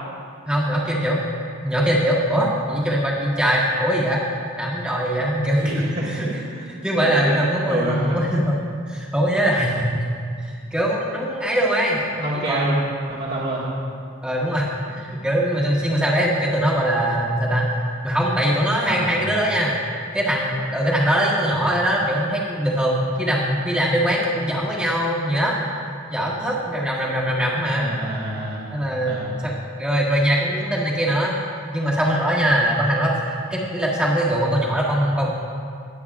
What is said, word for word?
Hông, nhỏ kia, kiểu, nhỏ kia, kiểu: "Ủa, vậy cho mày bật điện trời, ủa gì vậy? Làm cái trò gì vậy?" Kiểu kiểu chứ hông phải là hông có hông có hông có nhớ lại, kiểu, đúng ấy luôn ấy, Ô chỉ kê còn luôn, làm bài tập luôn. ờ, đúng rồi, kiểu, mà thường xuyên mà sao đấy, kiểu, tụi nó, gọi là, sao ta, mà hông, tại vì tụi nó hai hai cái đứa đó nha, cái thằng ừ, cái thằng đó với con nhỏ đó đó, kiểu, thấy bình thường, đi làm đi làm trên quán cũng giỡn với nhau nhiều lắm, giỡn hết rầm rầm, rầm rầm, rầm rầm á mà. À, Nên là à. sao rồi về nhà cũng nhắn tin này kia nữa, nhưng mà xong hôm đó nha là con thằng đó cái ý là xong cái vụ con nhỏ đó con con